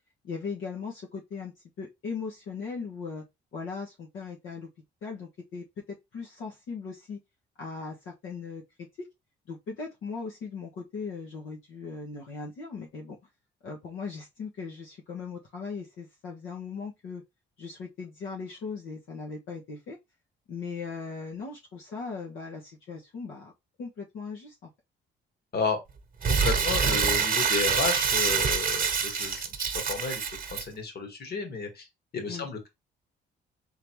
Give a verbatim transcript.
Il y avait également ce côté un petit peu émotionnel où, heu, voilà, son père était à l'hôpital, donc était peut-être plus sensible aussi à certaines, heu, critiques. Donc peut-être moi aussi de mon côté, heu, j'aurais dû, heu, ne rien dire, mais bon, heu, pour moi j'estime que je suis quand même au travail et c'est ça faisait un moment que je souhaitais dire les choses et ça n'avait pas été fait. Mais heu, non, je trouve ça, heu, bah, la situation, bah, complètement injuste, en fait. Alors, concrètement, le au niveau des R H, heu, je je c'est pas formel, il faut se renseigner sur le sujet, mais il me Mmh. semble q